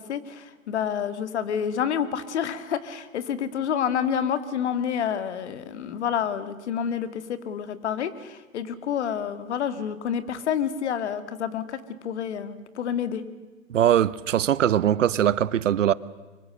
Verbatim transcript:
lycée, bah, je savais jamais où partir et c'était toujours un ami à moi qui m'emmenait euh, voilà, qui m'emmenait le P C pour le réparer. Et du coup, euh, voilà, je connais personne ici à Casablanca qui pourrait, euh, qui pourrait m'aider. Bah, de toute façon, Casablanca, c'est la capitale de la